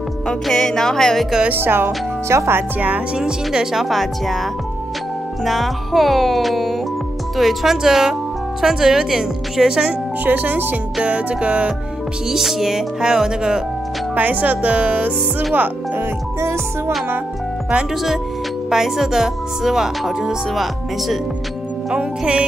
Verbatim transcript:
OK， 然后还有一个小小发夹，星星的小发夹。然后，对，穿着穿着有点学生学生型的这个皮鞋，还有那个白色的丝袜，呃，那是丝袜吗？反正就是白色的丝袜，好，就是丝袜，没事。OK。